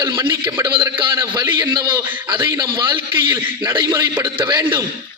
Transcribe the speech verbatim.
பாவங்கள் மன்னிக்கப்படுவதற்கான வழி என்னவோ அதை நம் வாழ்க்கையில் நடைமுறைப்படுத்த வேண்டும்.